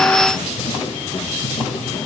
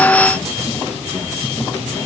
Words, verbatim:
(no speech)